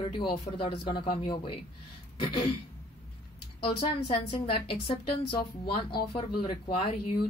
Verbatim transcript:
offer that is going to come your way. Also, I'm sensing that acceptance of one offer will require you